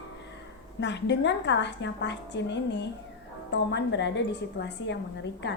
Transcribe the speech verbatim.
Nah, dengan kalahnya Pah Chin ini, Toman berada di situasi yang mengerikan.